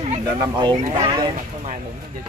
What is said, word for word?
Năm hồn ta.